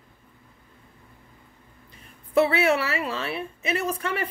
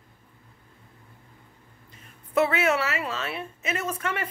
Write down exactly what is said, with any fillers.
For real, I ain't lying. And it was coming